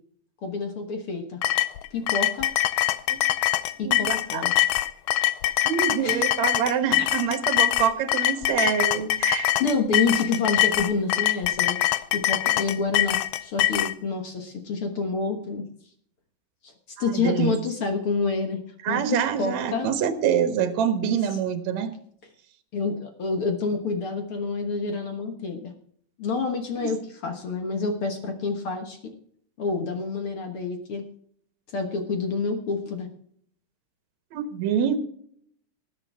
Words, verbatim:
Combinação perfeita. Pipoca e Coca-Cola. Agora não, mas tá bom, Coca também serve. Não, tem gente que fala que a combinação é essa, né? Pipoca e Guaraná. Só que, nossa, se tu já tomou, tu... se tu Ai, já tomou, tu sabe como é, né? Ah, já, pipoca, já, com certeza. Combina muito, né? Eu, eu, eu tomo cuidado para não exagerar na manteiga. Normalmente não é eu que faço, né? Mas eu peço para quem faz que, ou oh, dá uma maneirada aí, que sabe que eu cuido do meu corpo, né? Eu vi.